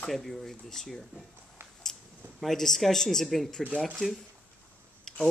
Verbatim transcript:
February of this year. My discussions have been productive.